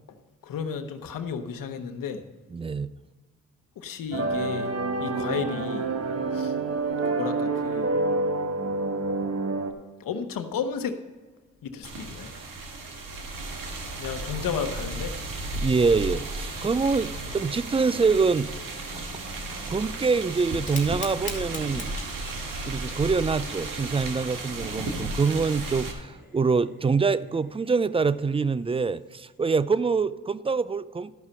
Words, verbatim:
그러면 좀 감이 오기 시작했는데 네. 혹시 이게 이 과일이 뭐랄까 그 엄청 검은색이 될 수도 있나요? 그냥 정자만 가는데? 예, 예. 그러면 좀 짙은 색은 검게 이제 이게 동양화 보면은 이렇게 그려놨죠. 신사임당 같은 경우 보면 좀 검은 쪽으로 종자 그 품종에 따라 틀리는데 어, 예, 검 검다고 볼 검